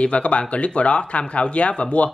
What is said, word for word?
Và các bạn click vào đó tham khảo giá và mua.